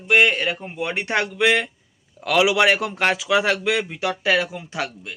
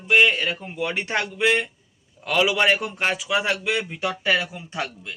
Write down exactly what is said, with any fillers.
এরকম বডি থাকবে, all over এরকম কাজ করা থাকবে, ভিতরটা এরকম থাকবে।